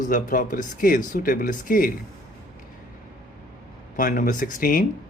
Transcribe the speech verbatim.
the proper scale, suitable scale. Point number sixteen.